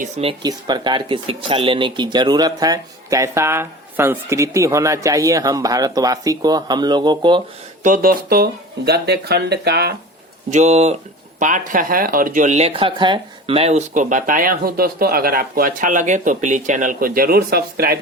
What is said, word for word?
इसमें किस प्रकार की शिक्षा लेने की जरूरत है, कैसा संस्कृति होना चाहिए हम भारतवासी को, हम लोगों को। तो दोस्तों गद्य खंड का जो पाठ है और जो लेखक है मैं उसको बताया हूं दोस्तों। अगर आपको अच्छा लगे तो प्लीज चैनल को जरूर सब्सक्राइब